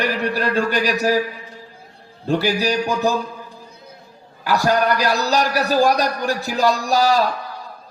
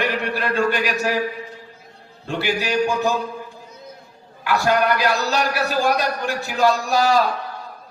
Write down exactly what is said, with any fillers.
এর ভিতরে ঢুকে গেছে। ঢুকে যে প্রথম আসার আগে আল্লাহর কাছে ওয়াদা করেছিল, আল্লাহ